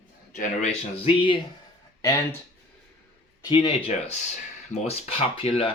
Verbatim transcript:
Generation Z and teenagers, most popular